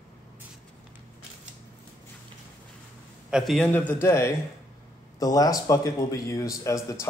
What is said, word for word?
At the end of the day, the last bucket will be used as the time